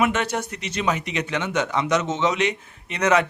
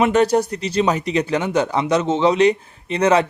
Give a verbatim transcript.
मंडळाच्या स्थितीची माहिती घेतल्यानंतर आमदार गोगावले यांनी राज्य